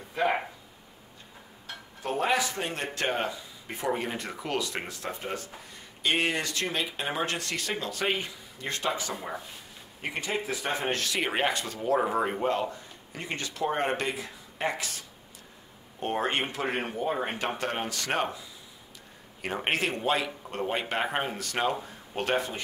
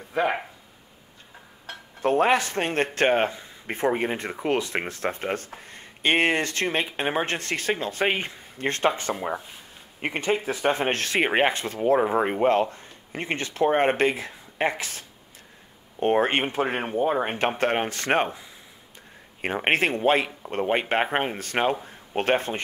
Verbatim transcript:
with that. The last thing that, uh, before we get into the coolest thing this stuff does, is to make an emergency signal. Say you're stuck somewhere. You can take this stuff, and as you see, it reacts with water very well, and you can just pour out a big X, or even put it in water and dump that on snow. You know, anything white with a white background in the snow will definitely